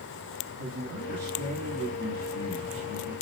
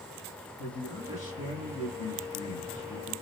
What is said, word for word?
For the understanding of these dreams,